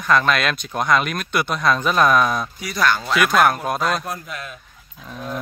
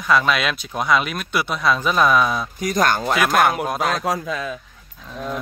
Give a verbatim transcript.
Hàng này em chỉ có hàng limited thôi, hàng rất là thi thoảng gọi thi thoảng có thôi. Con về. À...